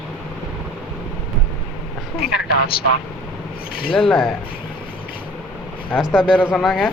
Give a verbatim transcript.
இல்லை இல்லை ஆஸ்தா பேரை சொன்னாங்க.